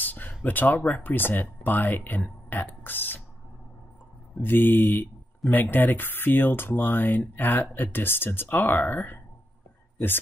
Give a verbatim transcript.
which I'll represent by an X. The magnetic field line at a distance r is